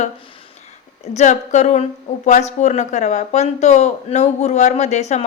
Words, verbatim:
जप करून उपवास पूर्ण करावा. पण तो नऊ गुरुवारमध्ये समा